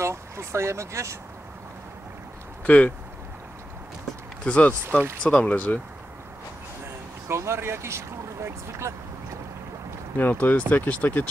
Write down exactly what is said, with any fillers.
Co? Tu stajemy gdzieś? Ty. Ty co tam, co tam leży? Konar jakiś, kurwa, jak zwykle? Nie no, to jest jakieś takie